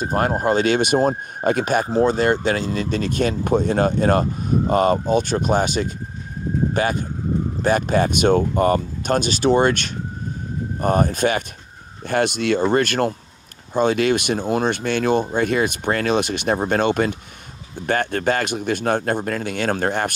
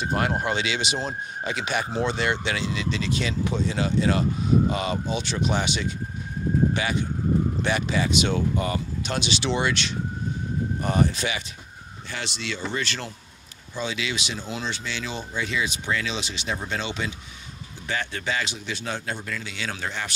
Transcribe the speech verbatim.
vinyl Harley Davidson one, I can pack more there than than you can put in a in a uh, ultra classic back backpack. So um, tons of storage. Uh, in fact, it has the original Harley Davidson owner's manual right here. It's brand new. Looks like it's never been opened. The, bat, the bags look like there's not, never been anything in them. They're absolutely